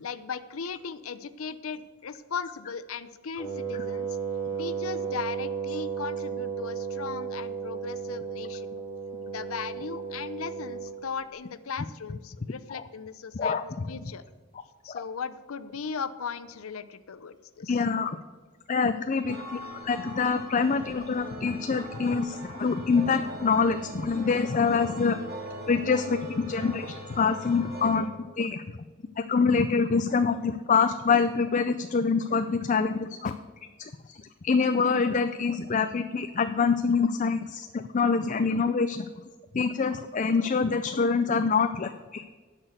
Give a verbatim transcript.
Like by creating educated, responsible, and skilled citizens, teachers directly contribute to a strong and progressive nation. The value and lessons taught in the classrooms reflect in the society's future. So, what could be your points related towards this? Yeah, I agree with you. Like the primary duty of teacher is to impact knowledge, and they serve as a bridges between generations, passing on the accumulated wisdom of the past while preparing students for the challenges of the future. In a world that is rapidly advancing in science, technology, and innovation, teachers ensure that students are not left behind.